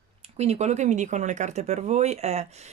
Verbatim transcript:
Quindi quello che mi dicono le carte per voi è: